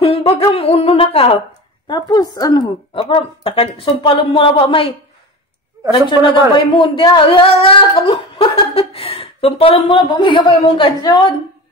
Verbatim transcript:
Bagang uno na ka. Tapos, ano, apa, sumpalong mo na ba, may? Kansyon na gabay mo, hindi ah. Sumpalong mo na ba, may gabay mong kansyon?